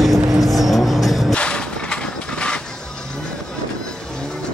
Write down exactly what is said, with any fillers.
(no speech)